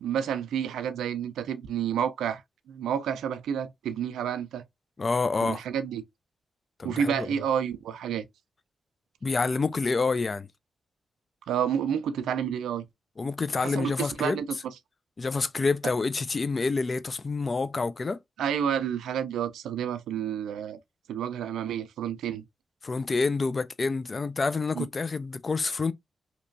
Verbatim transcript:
مثلًا في حاجات زي إن أنت تبني موقع، مواقع شبه كده تبنيها بقى أنت، آه، آه. الحاجات دي. طب ده وفي بقى حلو أوي. إيه آي وحاجات. بيعلّموك الAI يعني. آه، م ممكن تتعلم الAI وممكن تتعلّم حسب القسم بقى اللي أنت JavaScript تخشه. JavaScript أ أو إتش تي إم إل اللي هي تصميم مواقع وكده؟ أيوه الحاجات دي آه، تستخدمها في ال في الواجهة الأمامية الfront end. front end وback end. أنا أنت عارف إن أنا إمم. كنت آخد course front